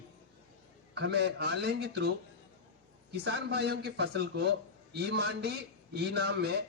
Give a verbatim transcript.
हमें ऑनलाइन के थ्रू किसान भाइयों की फसल को ई मंडी ई नाम में